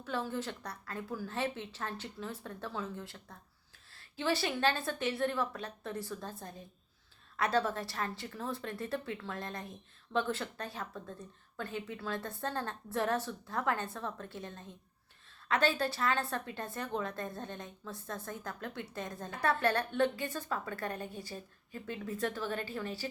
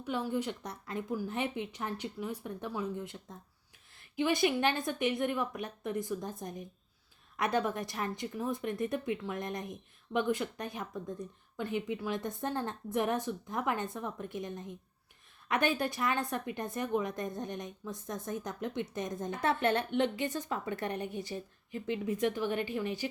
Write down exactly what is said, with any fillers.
लावून घेऊ शकता आणि पुन्हा हे पीठ छान चिकन होईपर्यंत मळून घेऊ शकता किंवा शेंगदाण्याचं तेल जरी वापरलात तरीसुद्धा चालेल. आता बघा छान चिकन होईपर्यंत इथं पीठ मळलेलं आहे, बघू शकता ह्या पद्धतीने. पण हे पीठ मळत असताना ना जरासुद्धा पाण्याचा वापर केलेला नाही. आता इथं छान असा पिठाचा गोळा तयार झालेला आहे, मस्त असा इथं आपलं पीठ तयार झालं. आता आपल्याला लगेचच पापड करायला घ्यायचे आहेत. हे पीठ भिजत वगैरे ठेवण्याची